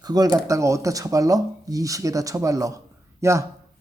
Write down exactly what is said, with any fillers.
그걸 갖다가 어디다 쳐발러? 이 식에다 쳐발러. 야,